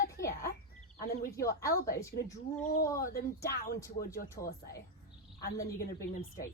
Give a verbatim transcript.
here, and then with your elbows, you're going to draw them down towards your torso, and then you're going to bring them straight.